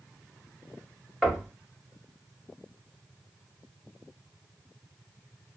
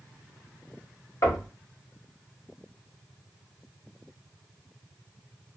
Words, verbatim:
(no speech)